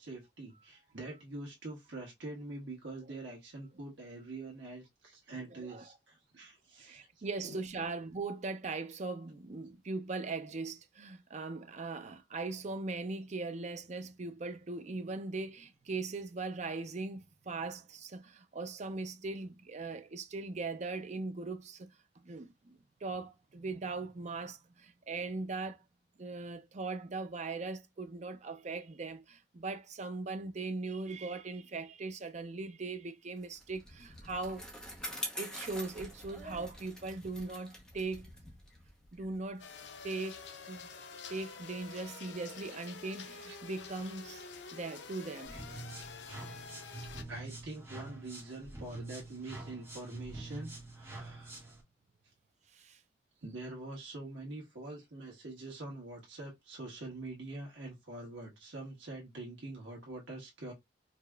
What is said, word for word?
safety. That used to frustrate me because their action put everyone else at risk. Yes, Tushar, both the types of mm, people exist. Um, uh, I saw many carelessness people too. Even the cases were rising fast, s- or some still uh, still gathered in groups, mm, talked without mask, and that uh, thought the virus could not affect them, but someone they knew got infected. Suddenly, they became strict. How it shows it shows how people do not take do not take take danger seriously until becomes that to them. I think one reason for that misinformation, there was so many false messages on WhatsApp, social media, and forward. Some said drinking hot water cure.